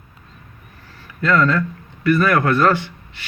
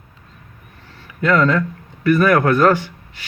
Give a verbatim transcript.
Yani biz ne yapacağız?